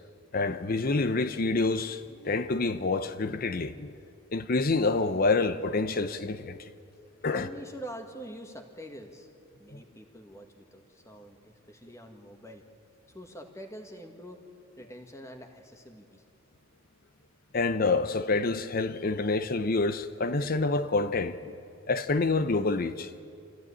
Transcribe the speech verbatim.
and visually rich videos tend to be watched repeatedly, increasing our viral potential significantly. And we should also use subtitles. Many people watch without sound, especially on mobile. So subtitles improve retention and accessibility. And uh, subtitles help international viewers understand our content, expanding our global reach.